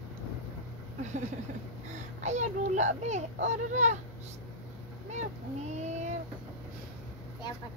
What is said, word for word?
Ayan dula be. Order dah. Milk, milk. Dapat.